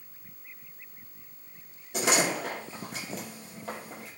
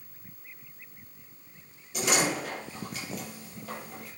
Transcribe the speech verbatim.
(no speech)